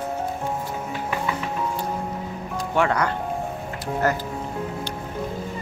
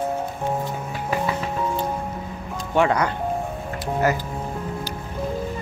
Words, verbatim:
Qua đã. Ê,